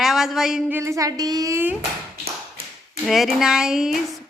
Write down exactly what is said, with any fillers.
आवाज वाजवा अंजलीसाठी. Very nice.